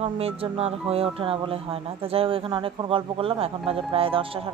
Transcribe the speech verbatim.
আমার মেয়ের জন্য আর হয়ে ওঠে না বলে হয় না। তো যাই হোক, এখানে অনেকক্ষণ গল্প করলাম। এখন বাজে প্রায় দশটা